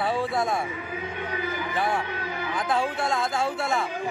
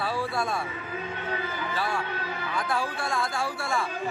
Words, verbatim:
हळू झाला जावा आता हळू झाला आता हळू झाला